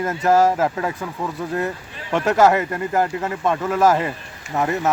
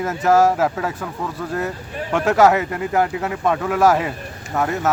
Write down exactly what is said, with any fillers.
त्यांच्या rapid action फोर्सचं जे पथक आहे त्यांनी त्या ठिकाणी पाठवलेलं आहे. नारे